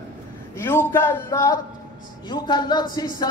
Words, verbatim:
You cannot, you cannot see